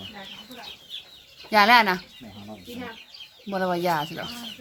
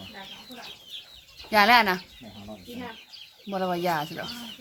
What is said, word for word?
อย่าแล้วนะบ่ละว่าอย่าสิหรอ